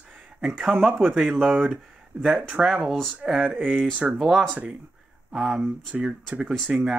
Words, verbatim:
and come up with a load that travels at a certain velocity. Um, so you're typically seeing that